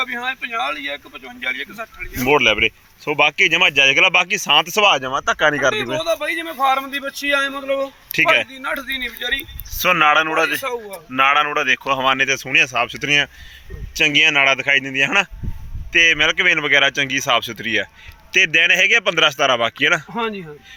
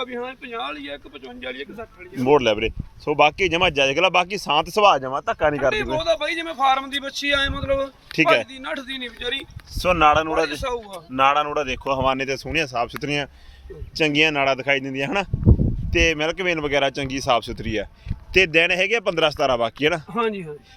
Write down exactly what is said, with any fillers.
ਵੀ ਹਾਂ ਪੰਜਾਹ ਵਾਲੀ ਆ, ਇੱਕ ਪਚਵੰਜਾ ਵਾਲੀ, ਇੱਕ ਸੱਠ ਵਾਲੀ ਮੋੜ ਲੈ ਵੀਰੇ। ਸੋ ਬਾਕੀ ਜਮਾ ਜਾਇਜ਼ ਗਲਾ, ਬਾਕੀ ਸ਼ਾਂਤ ਸੁਭਾਅ ਜਮਾ, ਧੱਕਾ ਨਹੀਂ ਕਰਦੀ ਕੋਈ ਉਹਦਾ ਬਾਈ, ਜਿਵੇਂ ਫਾਰਮ ਦੀ ਬੱਚੀ ਆਏ ਮਤਲਬ ਠੀਕ ਹੈ, ਨੱਠਦੀ ਨਹੀਂ ਵਿਚਾਰੀ। ਸੋ ਨਾੜਾ ਨੂੜਾ ਦੇ ਨਾੜਾ ਨੂੜਾ ਦੇਖੋ, ਹਵਾਨੇ ਤੇ ਸੋਹਣੀਆਂ ਸਾਫ ਸੁਥਰੀਆਂ ਚੰਗੀਆਂ ਨਾੜਾ ਦਿਖਾਈ ਦਿੰਦੀਆਂ ਹਨਾ, ਤੇ ਮਿਲਕ ਵੇਨ ਵਗੈਰਾ ਚੰਗੀ ਸਾਫ ਸੁਥਰੀ ਆ, ਤੇ ਦਿਨ ਹੈਗੇ ਪੰਦਰਾਂ ਸਤਾਰਾਂ ਬਾਕੀ ਹੈ ਨਾ। ਹਾਂਜੀ ਹਾਂ।